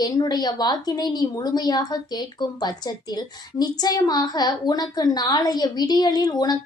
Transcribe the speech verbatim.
என்னுடைய வாக்கினை நீ முழுமையாக கேட்கும் பட்சத்தில் நிச்சயமாக உனக்கு நாளைய விடியலில் உனக்கு